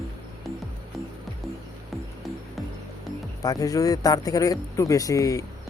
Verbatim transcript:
পাখি যদি তার থেকে একটু বেশি